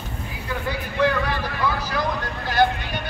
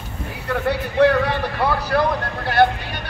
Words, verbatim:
He's going to make his way around the car show, and then we're going to have